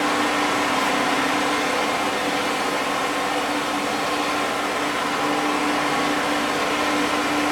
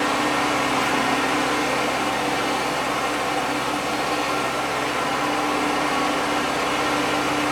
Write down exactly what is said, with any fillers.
(no speech)